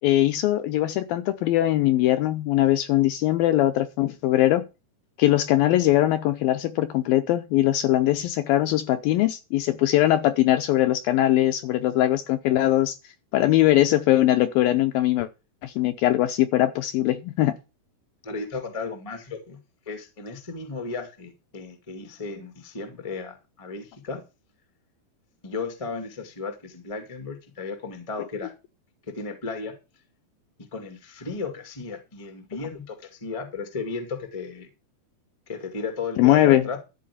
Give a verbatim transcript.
Eh, hizo, llegó a hacer tanto frío en invierno, una vez fue en diciembre, la otra fue en febrero, que los canales llegaron a congelarse por completo y los holandeses sacaron sus patines y se pusieron a patinar sobre los canales, sobre los lagos congelados. Para mí ver eso fue una locura, nunca me imaginé que algo así fuera posible. Ahora yo te voy a contar algo más loco, que es en este mismo viaje eh, que hice en diciembre a, a Bélgica, yo estaba en esa ciudad que es Blankenberge y te había comentado que era que tiene playa y con el frío que hacía y el viento que hacía, pero este viento que te, que te tira todo el Se día para mueve. atrás,